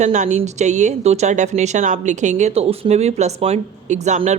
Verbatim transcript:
आनी चाहिए। दो चार डेफिनेशन आप लिखेंगे तो उसमें भी प्लस पॉइंट एग्जामिनर